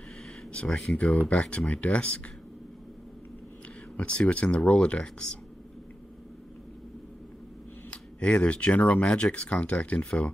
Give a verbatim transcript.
So I can go back to my desk. Let's see what's in the Rolodex. Hey, there's General Magic's contact info.